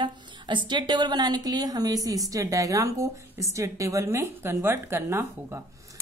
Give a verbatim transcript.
State table बनाने के लिए हमें इसी स्टेट डायग्राम को स्टेट टेबल में कन्वर्ट करना होगा।